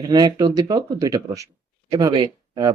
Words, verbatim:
এখানে একটা উদ্দীপক, দুইটা প্রশ্ন, এভাবে